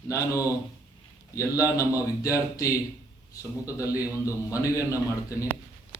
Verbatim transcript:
ನಾನು ಎಲ್ಲ ನಮ್ಮ ವಿದ್ಯಾರ್ಥಿ ಸಮೂಹದಲ್ಲಿ ಒಂದು ಮನವಿಯನ್ನು ಮಾಡ್ತೀನಿ.